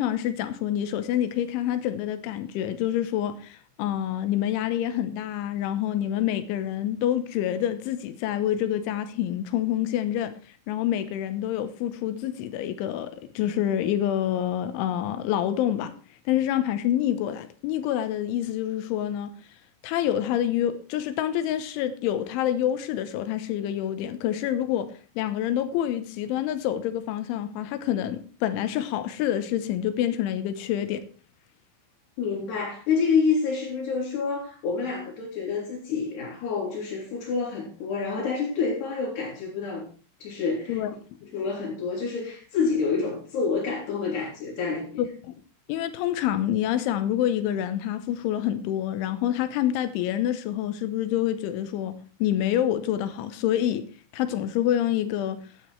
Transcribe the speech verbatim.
上是讲说你首先你可以看他整个的感觉，就是说，呃，你们压力也很大，然后你们每个人都觉得自己在为这个家庭冲锋陷阵，然后每个人都有付出自己的一个就是一个呃劳动吧。但是这张牌是逆过来的，逆过来的意思就是说呢，他有他的优，就是当这件事有他的优势的时候，它是一个优点。可是如果两个人都过于极端的走这个方向的话，它可能本来是好事的事情就变成了一个缺点。明白，那这个意思是不是就是说，我们两个都觉得自己，然后就是付出了很多，然后但是对方又感觉不到，就是对，付出了很多，就是自己有一种自我感动的感觉在里面。因为通常你要想，如果一个人他付出了很多，然后他看待别人的时候，是不是就会觉得说你没有我做得好，所以他总是会用一个